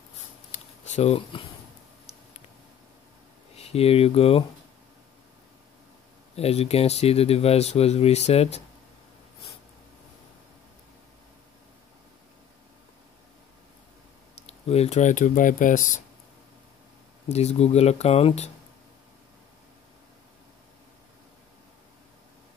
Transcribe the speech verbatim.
So here you go. As you can see, the device was reset. We'll try to bypass this Google account.